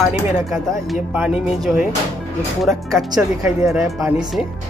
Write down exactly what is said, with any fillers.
पानी में रखा था। ये पानी में जो है ये पूरा कच्चा दिखाई दे रहा है पानी से।